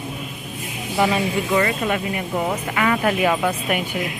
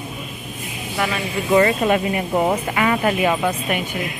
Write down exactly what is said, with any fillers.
Dona Vigor, que ela vinha gosta. Ah, tá ali, ó, bastante ali.